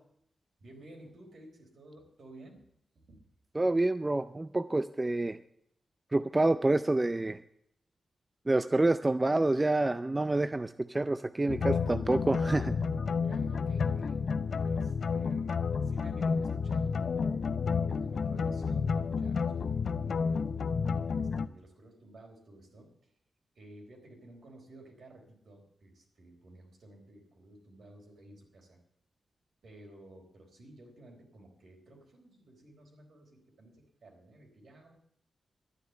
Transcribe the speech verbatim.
Bien, bien. ¿Y tú qué dices? ¿Todo, todo bien? Todo bien, bro. Un poco este preocupado por esto de, de los corridos tumbados. Ya no me dejan escucharlos aquí en mi casa tampoco. Eh, ok, ok. Este, sí también lo he escuchado como en una que otra ocasión, ya justo este, de los correos tumbados, todo esto. Eh, fíjate que tiene un conocido que cada ratito este, ponía justamente correos tumbados ahí en su casa. Pero, pero sí, ya últimamente como que creo que fueron sus vecinos, una cosa así, que también se quejaron, ¿eh? De que ya